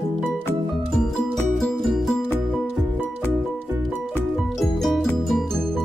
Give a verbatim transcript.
(no speech)